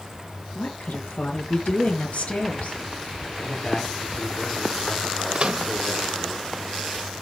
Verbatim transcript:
What could her father be doing upstairs?